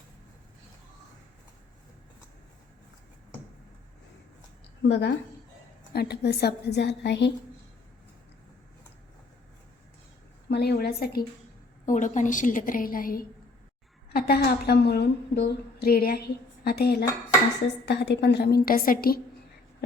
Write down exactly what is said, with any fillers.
बघा आठ बस आपलं झालं आहे. मला एवढ्यासाठी एवढं पाणी शिल्लक राहिलं आहे. आता हा आपला मळून डो रेडी आहे. आता याला असंच दहा ते पंधरा मिनिटासाठी